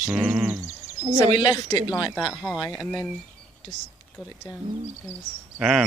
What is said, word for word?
Mm. So we left it like that high and then just got it down. Mm. And